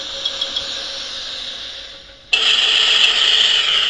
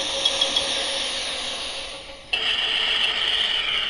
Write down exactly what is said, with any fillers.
(no speech)